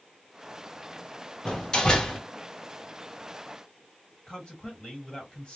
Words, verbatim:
Consequently, without